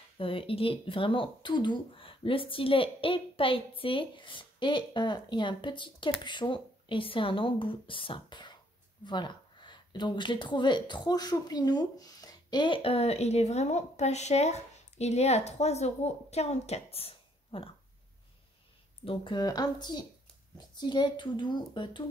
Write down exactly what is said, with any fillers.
Euh, il est vraiment tout doux. Le stylet est pailleté et euh, il y a un petit capuchon et c'est un embout simple. Voilà. Donc je l'ai trouvé trop choupinou et euh, il est vraiment pas cher. Il est à trois euros quarante-quatre. Voilà. Donc euh, un petit stylet tout doux, euh, tout